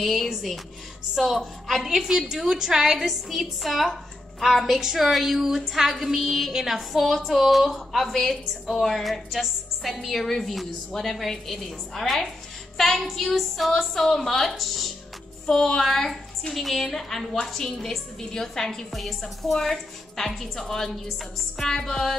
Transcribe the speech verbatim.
amazing. So, and if you do try this pizza, uh, make sure you tag me in a photo of it, or just send me your reviews, whatever it is. All right, thank you so so much for tuning in and watching this video. Thank you for your support. Thank you to all new subscribers.